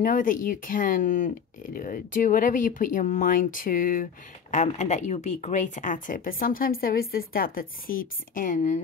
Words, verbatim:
Know that you can do whatever you put your mind to, um, and that you'll be great at it. But sometimes there is this doubt that seeps in.